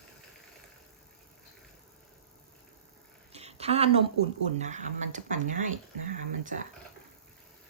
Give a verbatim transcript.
ถ้านมอุ่นๆนะคะมันจะปั่นง่ายนะคะมันจะ